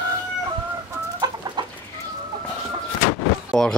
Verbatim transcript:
Morgen.